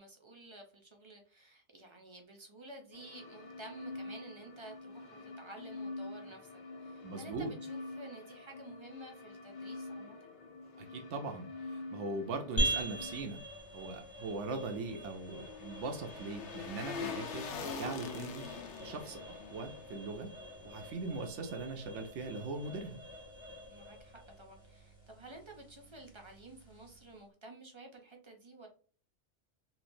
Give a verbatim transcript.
مسؤول في الشغل يعني بالسهولة دي، مهتم كمان إن أنت تروح وتتعلم وتطوّر نَفْسك. هل أنت مضبوط. بتشوف إن دي حاجة مهمة في التدريس عامةً؟ أكيد طبعًا، ما هو برضه نسأل نفسينا هو هو رضى ليه أو انبسط ليه؟ لإن أنا في الآخر هاجعله إني شخص أقوى في اللغة، وهافيد المؤسسة اللي أنا شغال فيها اللي هو مديرها. معاك حق طبعًا. طب هل أنت بتشوف التعليم في مصر مهتم شوية بالحتّة دي والّا